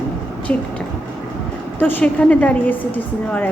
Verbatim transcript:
ঠিকঠাক। তো সেখানে দাঁড়িয়ে সিটি সিনেমার